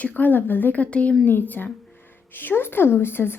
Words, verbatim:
чекала велика таємниця. Що сталося з